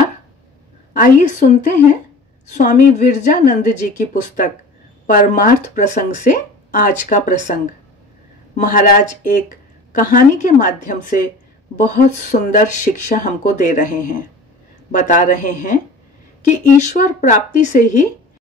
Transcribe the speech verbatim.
आइए सुनते हैं स्वामी विरजानंद जी की पुस्तक परमार्थ प्रसंग से आज का प्रसंग। महाराज एक कहानी के माध्यम से बहुत सुंदर शिक्षा हमको दे रहे हैं। बता रहे हैं कि ईश्वर प्राप्ति से ही